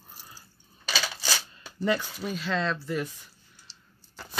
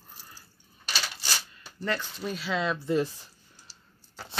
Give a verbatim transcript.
Next, we have this